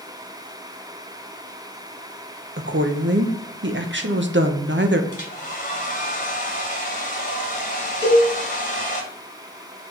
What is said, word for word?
Accordingly, the action was done neither